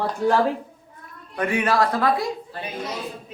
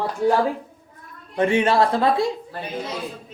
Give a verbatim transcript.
मतलब रीना असमा की